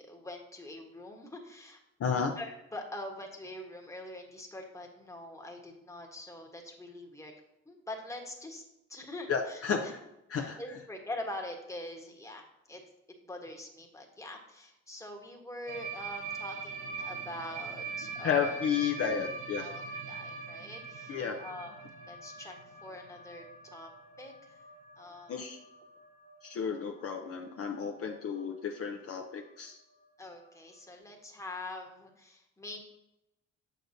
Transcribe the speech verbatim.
went to a room Uh-huh. but uh went to a room earlier in Discord, but no, I did not. So that's really weird. Hmm, But let's just Yeah. let's forget about it because yeah, it's it bothers me. But yeah, so we were um talking about um Healthy diet. Yeah. healthy diet, right? Yeah. Um, let's check for another topic. Um, Yes, sure, no problem. I'm open to different topics. okay, so let's have maybe